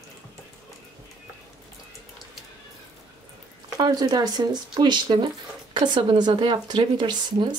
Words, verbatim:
Arzu ederseniz bu işlemi kasabınıza da yaptırabilirsiniz.